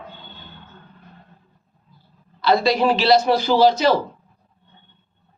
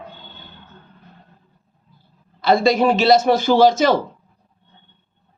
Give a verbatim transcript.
आज देखिन गिलास में शुगर छौ